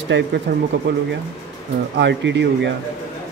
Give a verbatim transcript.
इस टाइप का थर्मोकपल हो गया, आरटीडी हो गया,